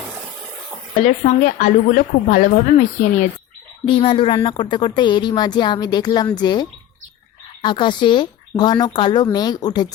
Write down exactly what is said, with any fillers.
জলের সঙ্গে আলুগুলো খুব ভালোভাবে মিশিয়ে নিয়েছি। ডিম আলু রান্না করতে করতে এরই মাঝে আমি দেখলাম যে আকাশে ঘন কালো মেঘ উঠেছে।